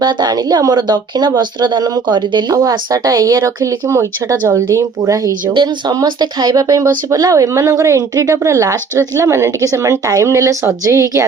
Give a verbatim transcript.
ଆଶୀର୍ବାଦ ଆଣିଲି ଆଉ ମୋର ଦକ୍ଷିଣା ବସ୍ତ୍ର ଦାନ ମୁଁ କରିଦେଲି ଆଉ ଆଶାଟା ଏଇଆ ରଖିଲି କି ମୋ ଇଚ୍ଛାଟା ଜଲ୍ଦି ହିଁ ପୁରା ହେଇଯାଉ। ଦେନ୍ ସମସ୍ତେ ଖାଇବା ପାଇଁ ବସି ପଡ଼ିଲା ଆଉ ଏମାନଙ୍କର ଏଣ୍ଟ୍ରିଟା ପୁରା ଲାଷ୍ଟରେ ଥିଲା, ମାନେ ଟିକେ ସେମାନେ ଟାଇମ ନେଲେ ସଜେଇ ହେଇକି